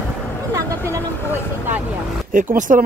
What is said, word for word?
Lang, ganda lang ng buhay sa Italia. Eh, kumusta naman